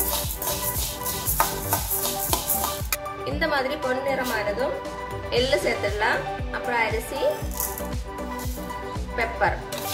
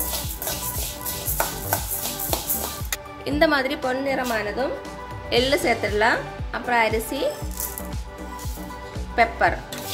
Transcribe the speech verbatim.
இந்த மாதிரி பொன்னிறமானதும் எள்ளு சேர்த்துடலாம். அப்புறம் அரிசி, பெப்பர்